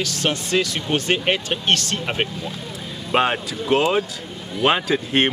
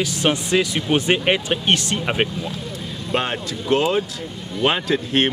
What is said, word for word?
censé supposé être ici avec moi. But God wanted him